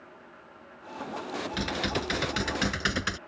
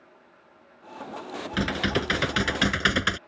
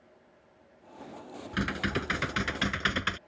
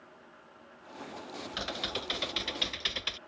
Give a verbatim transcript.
(no speech)